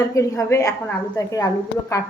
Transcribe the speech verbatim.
তরকারি হবে। এখন আলু তরকারি, আলুগুলো কাট